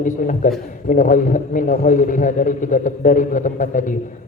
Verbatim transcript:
disunahkan min ghairi min ghairi dari tiga dari dua tempat tadi.